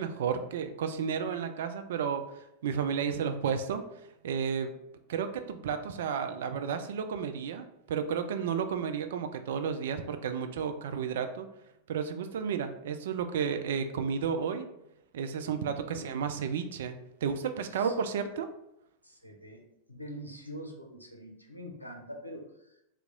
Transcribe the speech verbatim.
mejor que cocinero en la casa, pero mi familia dice lo opuesto. Eh, creo que tu plato, o sea, la verdad sí lo comería, pero creo que no lo comería como que todos los días porque es mucho carbohidrato. Pero si gustas, mira, esto es lo que he comido hoy. Ese es un plato que se llama ceviche. ¿Te gusta el pescado, por cierto? Se ve delicioso el ceviche, me encanta, pero